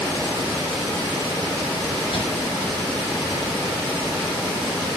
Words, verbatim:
(no speech)